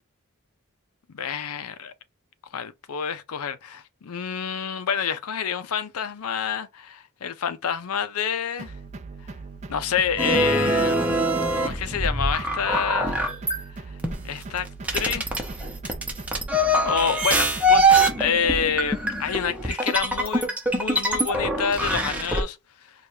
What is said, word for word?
Ver, ¿cuál puedo escoger? Mm, bueno, yo escogería un fantasma. El fantasma de. No sé, eh, ¿cómo es que se llamaba esta. Esta actriz? Oh, bueno, pues, eh, hay una actriz que era muy, muy, muy bonita de los años